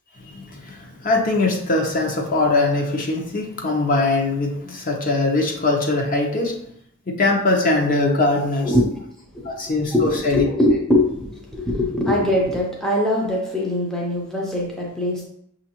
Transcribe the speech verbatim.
I think it's the sense of order and efficiency combined with such a rich cultural heritage. The temples and uh, gardeners uh, seem so serene. I get that. I love that feeling when you visit a place